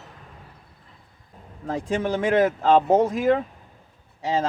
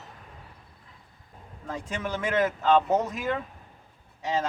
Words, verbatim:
nineteen millimeter uh, bolt here, and